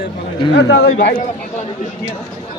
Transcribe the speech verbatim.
ভাই